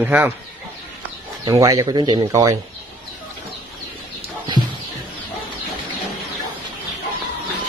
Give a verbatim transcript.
Thấy không? Em quay cho cô chú anh chị mình coi.